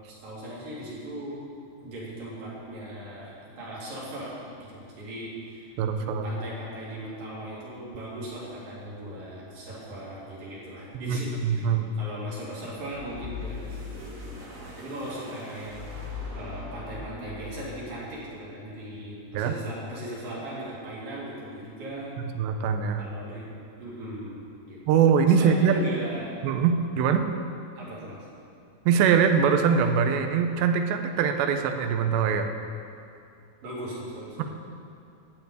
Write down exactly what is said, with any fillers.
Setahu saya sih di situ jadi tempatnya para surfer gitu. Jadi pantai-pantai di Mentawai itu bagus lah katanya buat surfer gitu-gitu lah. Di sini kalau nggak surfer mungkin buat itu suka kayak uh, pantai-pantai biasa tapi cantik gitu kan di pesisir selatan di Padang gitu juga. Selatan ya. Oh ini saya lihat. Gimana? Ini saya lihat barusan gambarnya, ini cantik-cantik ternyata resortnya di Mentawai ya. Bagus.